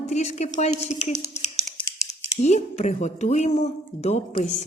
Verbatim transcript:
трішки пальчики і приготуємо до письма.